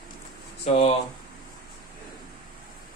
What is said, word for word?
So